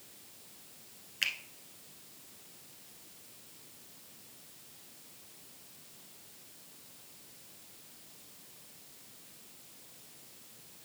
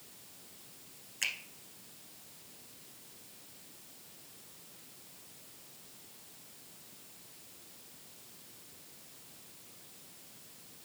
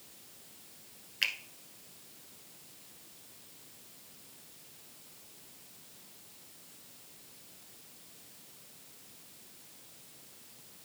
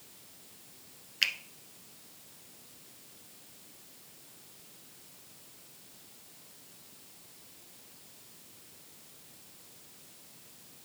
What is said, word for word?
(no speech)